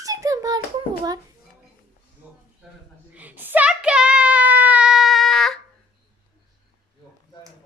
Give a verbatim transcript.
Gerçekten parfüm mü var? Şaka!